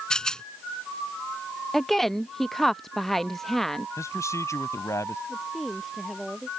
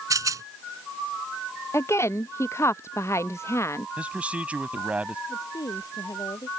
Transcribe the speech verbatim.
Again, he coughed behind his hand. His procedure with the rabbit, it seems to have all the